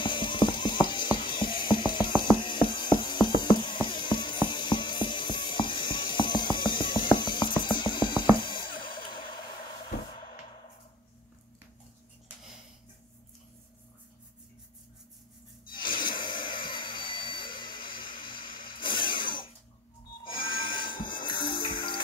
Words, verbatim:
(no speech)